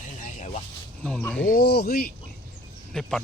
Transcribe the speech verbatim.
ไหนไหนวะโน่นไงโอ้เฮ้ยได้ปัด